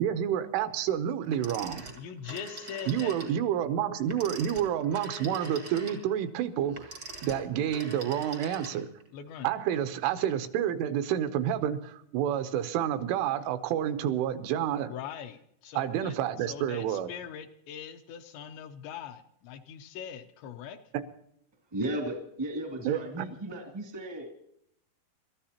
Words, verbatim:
Yes, you were absolutely wrong. You just said you that. were you were amongst you were you were amongst one of the thirty-three people that gave the wrong answer. LeGrand. I say the I say the spirit that descended from heaven was the Son of God, according to what John right. so identified that, that spirit so that was. Spirit is the Son of God, like you said, correct? Yeah, but yeah, yeah, but John, he, he not he's saying